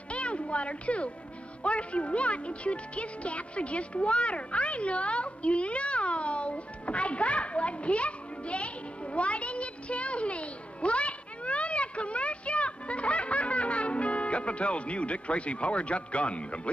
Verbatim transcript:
And water, too. Or if you want, it shoots gift caps or just water. I know. You know. I got one yesterday. Why didn't you tell me? What? And run the commercial? Get Mattel's new Dick Tracy Power Jet gun, complete